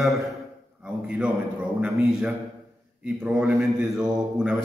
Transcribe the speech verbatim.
a un kilómetro, a una milla, y probablemente yo una vez